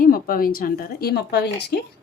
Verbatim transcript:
ఈ ముప్పావు ఇంచ్ అంటారు. ఈ ముప్పావు ఇంచ్కి